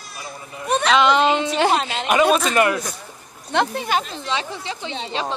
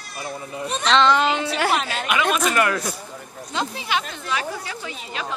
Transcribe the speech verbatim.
I don't want to know. Well, that was um, I don't want to know. Nothing happens, right? Because you have to, you have to